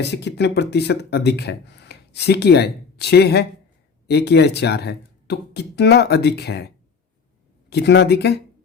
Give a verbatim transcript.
ऐसे कितने प्रतिशत अधिक है? सी की आय छः है, ए की आय चार है, तो कितना अधिक है? कितना अधिक है?